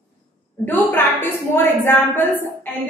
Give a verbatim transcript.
Do practice more examples and